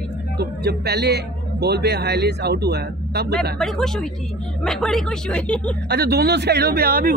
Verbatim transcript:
तो जब पहले बॉल पे हाईलेस आउट हुआ है तब मैं बड़ी खुश हुई थी, मैं बड़ी खुश हुई। अच्छा, दोनों साइडों पे आप भी